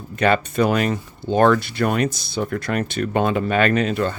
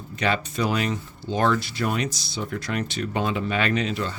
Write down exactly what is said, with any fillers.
gap filling large joints. So if you're trying to bond a magnet into a